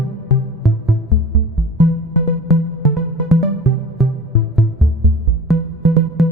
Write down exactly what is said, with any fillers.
(no speech)